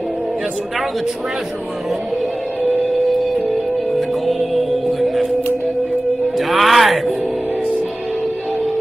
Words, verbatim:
Yes, we're down in the treasure room. The gold and the dive.